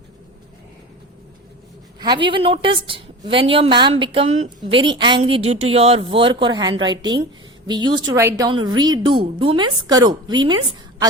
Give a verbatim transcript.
Have you even noticed when your ma'am become very angry due to your work or handwriting, we used to write down redo. Do means karo. Re means